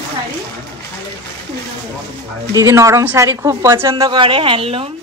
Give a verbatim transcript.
দিদি নরম শাড়ি খুব পছন্দ করে, হ্যান্ডলুম।